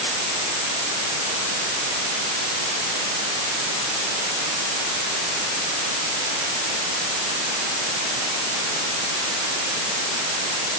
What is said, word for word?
(no speech)